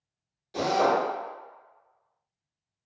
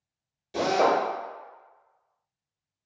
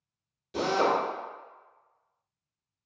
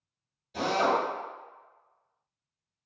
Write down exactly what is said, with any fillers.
(no speech)